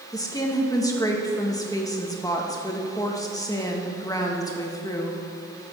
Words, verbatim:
The skin had been scraped from his face in spots where the coarse sand had ground its way through.